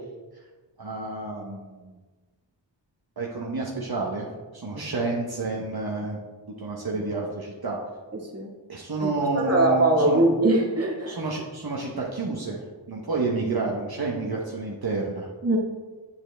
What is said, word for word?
a economia speciale, sono Shenzhen, tutta una serie di altre città, sì, sì. E sono, sono, sono, sono città chiuse, non puoi emigrare, non c'è immigrazione interna. Mm.